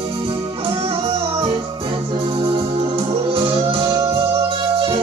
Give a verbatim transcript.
(no speech)